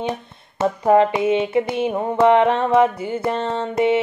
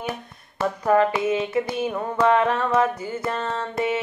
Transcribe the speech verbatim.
ਮੱਥਾ ਟੇਕਦੀ ਨੂੰ ਬਾਰਾਂ ਵੱਜ ਜਾਂਦੇ।